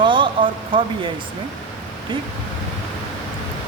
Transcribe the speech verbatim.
क और ख भी है इसमें, ठीक।